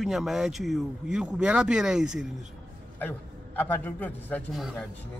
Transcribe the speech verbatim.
Nyama yacho yo iri kubeka pera iseri nizo. Ayo, apa doctor tisachi munyaji.